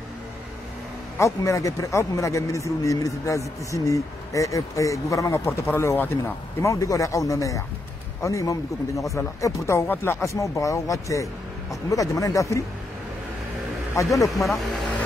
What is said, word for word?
aw kun bɛna kɛ aw kun bɛna kɛ ministre ni ministre de la justice ni gouvernement ka porte-parole waati min na Imam Dicko de aw nɔmɛ yan aw ni Imam Dicko kun tɛ ɲɔgɔn sira la et pourtant o waati la Asma'u Bagayogo ka cɛ a kun bɛ ka jamana in dafiri a jɔn de kumana